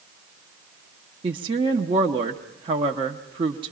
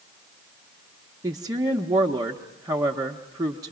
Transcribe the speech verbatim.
A Syrian warlord, however, proved